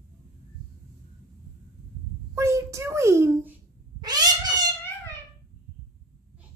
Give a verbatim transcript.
What are you doing?